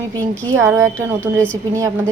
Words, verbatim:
আমি পিঙ্কি আরও একটা নতুন রেসিপি নিয়ে আপনাদের